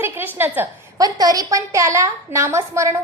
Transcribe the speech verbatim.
श्रीकृष्णाचं, पण तरी पण त्याला नामस्मरण